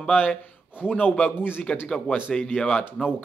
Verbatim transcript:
ambaye huna ubaguzi katika kuwasaidia watu na